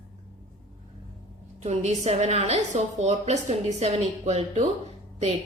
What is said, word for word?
twenty-seven ആണ്. So four plus twenty-seven equal to thirty.